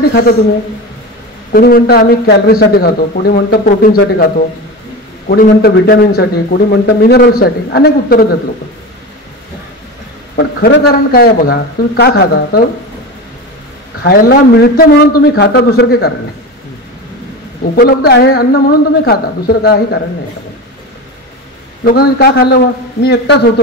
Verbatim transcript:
खाता तुम्ही? कोणी म्हणतं आम्ही कॅलरीसाठी खातो, कोणी म्हणतं प्रोटीनसाठी खातो, कोणी म्हणतं व्हिटॅमिनसाठी, कोणी म्हणतं मिनरल्ससाठी, अनेक उत्तरं देत लोक. पण खरं कारण काय आहे बघा, तुम्ही का खाता? तर खायला मिळतं म्हणून तुम्ही खाता, दुसरं काही कारण नाही. उपलब्ध आहे अन्न म्हणून तुम्ही खाता, दुसरं काही कारण नाही. लोकांनी का खाल्लं? मी एकटाच होतो,